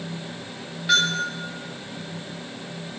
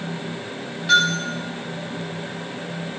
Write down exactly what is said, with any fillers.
(no speech)